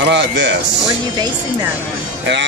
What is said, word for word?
How about this? What are you basing that on? And I